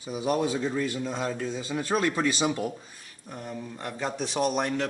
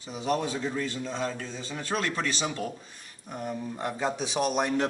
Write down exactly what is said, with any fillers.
So there's always a good reason to know how to do this, and it's really pretty simple. Um, I've got this all lined up